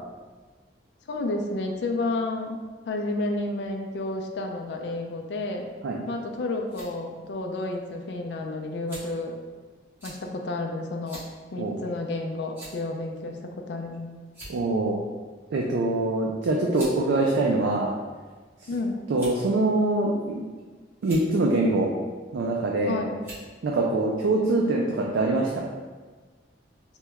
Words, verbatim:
そうですね、一番初めに勉強したのが英語で、はい、まあ、あとトルコとドイツ、フィンランドに留学、まあ、したことあるので、そのみっつの言語を勉強したことあります。おえっと、じゃあちょっとお伺いしたいのは、うん、とそのみっつの言語の中で、はい、なんかこう共通点とかってありました？